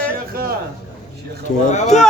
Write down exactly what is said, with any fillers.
Şaka. Şaka.